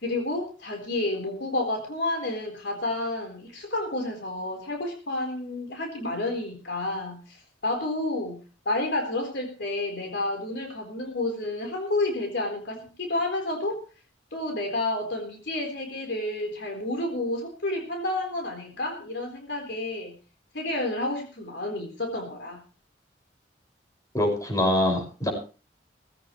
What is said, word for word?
그리고 자기의 모국어가 통하는 가장 익숙한 곳에서 살고 싶어 한- 하기 마련이니까 나도 나이가 들었을 때 내가 눈을 감는 곳은 한국이 되지 않을까 싶기도 하면서도 또 내가 어떤 미지의 세계를 잘 모르고 섣불리 판단한 건 아닐까? 이런 생각에 세계여행을 하고 싶은 마음이 있었던 거야. 그렇구나. 나,